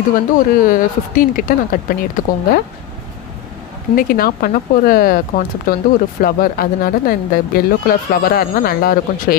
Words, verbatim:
இது வந்து ஒரு ஃபிஃப்டீன் கிட்ட நான் கட் பண்ணி எடுத்துக்கோங்க. இன்றைக்கி நான் பண்ண போகிற கான்செப்ட் வந்து ஒரு ஃப்ளவர், அதனால நான் இந்த எல்லோ கலர் ஃப்ளவராக இருந்தால் நல்லாயிருக்கும் ஷேப்.